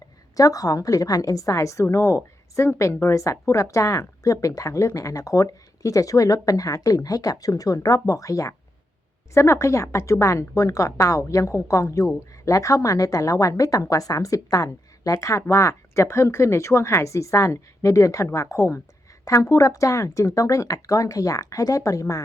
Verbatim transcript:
เจ้าของผลิตภัณฑ์เอนไซม์ซูโน่ซึ่งเป็นบริษัทผู้รับจ้างเพื่อเป็นทางเลือกในอนาคตที่จะช่วยลดปัญหากลิ่นให้กับชุมชนรอบบ่อขยะสำหรับขยะปัจจุบันบนเกาะเต่ายังคงกองอยู่และเข้ามาในแต่ละวันไม่ต่ำกว่าสามสิบตันและคาดว่าจะเพิ่มขึ้นในช่วงไฮซีซั่นในเดือนธันวาคมทางผู้รับจ้างจึงต้องเร่งอัดก้อนขยะให้ได้ปริมาณ